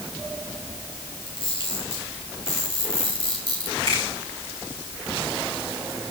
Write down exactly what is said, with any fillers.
(no speech)